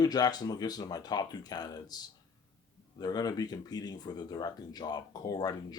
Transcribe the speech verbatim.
Jackson and Mel Gibson are my top two candidates. They're going to be competing for the directing job, co-writing job.